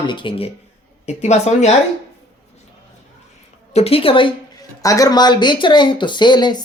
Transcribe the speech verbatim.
लिखेंगे। इतनी बात समझ में आ रही? तो ठीक है भाई, अगर माल बेच रहे हैं तो सेल है,